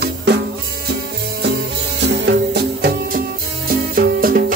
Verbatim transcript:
(no speech)